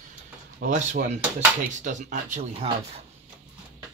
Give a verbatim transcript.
Well, this one, this case doesn't actually have